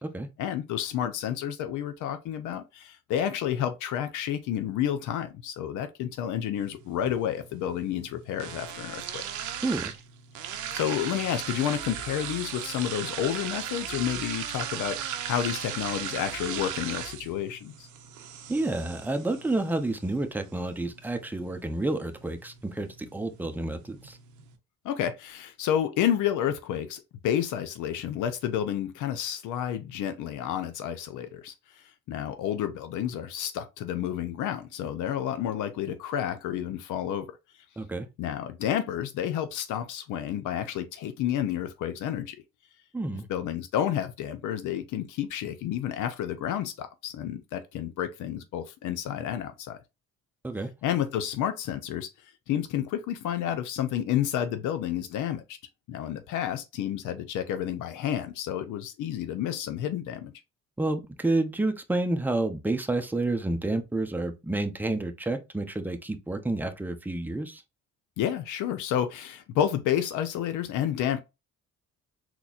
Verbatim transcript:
Okay. And those smart sensors that we were talking about, they actually help track shaking in real time. So that can tell engineers right away if the building needs repairs after an earthquake. Hmm. So let me ask, did you want to compare these with some of those older methods or maybe talk about how these technologies actually work in real situations? Yeah, I'd love to know how these newer technologies actually work in real earthquakes compared to the old building methods. Okay. So in real earthquakes, base isolation lets the building kind of slide gently on its isolators. Now, older buildings are stuck to the moving ground, so they're a lot more likely to crack or even fall over. Okay. Now, dampers, they help stop swaying by actually taking in the earthquake's energy. Hmm. If buildings don't have dampers, they can keep shaking even after the ground stops, and that can break things both inside and outside. Okay. And with those smart sensors, teams can quickly find out if something inside the building is damaged. Now, in the past, teams had to check everything by hand, so it was easy to miss some hidden damage. Well, could you explain how base isolators and dampers are maintained or checked to make sure they keep working after a few years? Yeah, sure. So both the base isolators and damp